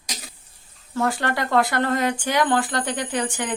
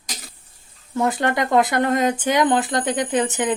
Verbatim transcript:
মশলাটা কষানো হয়েছে, মশলা থেকে তেল ছেড়ে